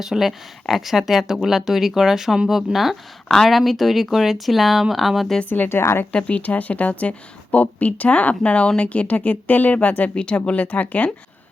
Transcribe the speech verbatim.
আসলে একসাথে এতগুলা তৈরি করা সম্ভব না। আর আমি তৈরি করেছিলাম আমাদের সিলেটের আরেকটা পিঠা, সেটা হচ্ছে পপ পিঠা। আপনারা অনেকে এটাকে তেলের ভাজা পিঠা বলে থাকেন।